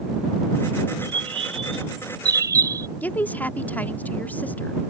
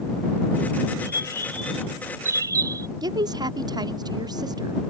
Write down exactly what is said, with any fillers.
Give these happy tidings to your sister.